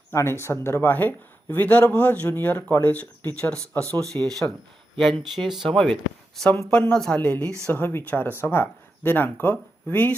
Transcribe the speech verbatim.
आणि संदर्भ आहे Vidarbha junior college teachers association यांचे समवेत संपन्न झालेली सहविचार सभा दिनांक वीस